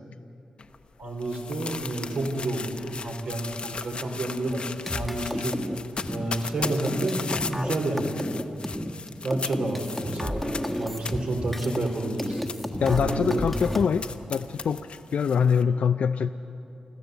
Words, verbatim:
Anadolu'da e, çok güzel oldu. Şampiyon, şampiyonluğu var. Anadolu'da e, sevmeden de güzel yani. Datça da var. Aslında çok Datça da yapalım. Yani Datça'da kamp yapamayız. Datça çok küçük bir yer ve hani öyle kamp yapacak